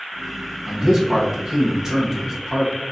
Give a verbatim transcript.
On his part the king returned to his apartment.